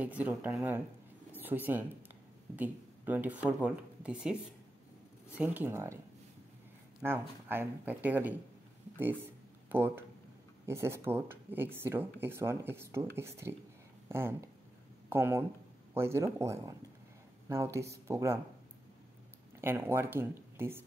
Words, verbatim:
X zero terminal switching the twenty-four volt. This is sinking wiring. Now I am practically this port S S port X zero, X one, X two, X three and common Y zero, Y one. Now this program and working this